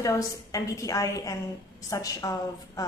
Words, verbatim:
those M B T I and such of uh,